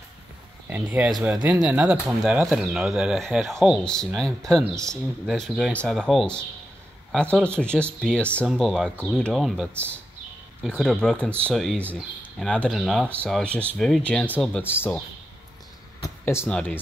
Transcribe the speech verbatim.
And here as well. Then another problem that I didn't know, that it had holes, you know, pins that would go inside the holes. I thought it would just be a symbol like glued on, but it could have broken so easy. And I didn't know, so I was just very gentle, but still, it's not easy.